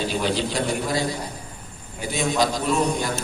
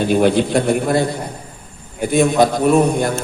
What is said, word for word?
diwajibkan bagi mereka. Itu yang empat puluh yang